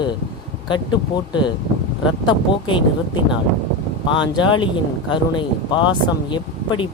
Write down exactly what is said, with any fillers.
கட்டு போட்டு இரத்த போக்கை நிறுத்தினாள். பாஞ்சாலியின் கருணை பாசம் எப்படி